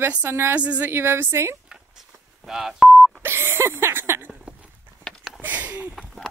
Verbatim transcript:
Best sunrises that you've ever seen? Nah, shit.